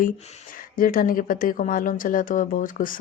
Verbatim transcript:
जेठानी के पति को मालूम चला तो वह बहुत गुस्सा